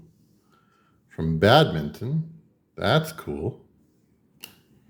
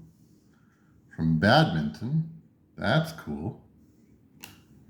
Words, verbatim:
from badminton. That's cool.